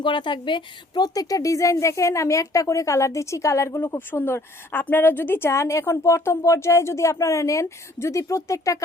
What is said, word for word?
করা থাকবে। প্রত্যেকটা ডিজাইন দেখেন আমি একটা করে কালার দিচ্ছি, কালারগুলো খুব সুন্দর। আপনারা যদি চান এখন প্রথম পর্যায়ে যদি আপনারা নেন, যদি প্রত্যেকটা